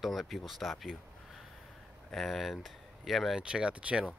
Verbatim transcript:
Don't let people stop you. And yeah, man, check out the channel.